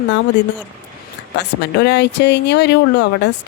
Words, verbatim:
എന്നാൽ മതി എന്ന് പറഞ്ഞു. ഹസ്ബൻഡ് ഒരാഴ്ച കഴിഞ്ഞേ വരുള്ളൂ. അവിടെ